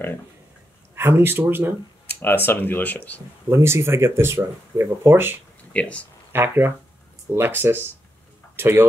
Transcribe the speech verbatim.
Right. How many stores now? Uh, seven dealerships. Let me see if I get this right. We have a Porsche. Yes. Acura, Lexus, Toyota.